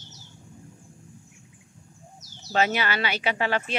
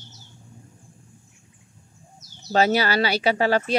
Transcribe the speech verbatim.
Banyak anak ikan talapia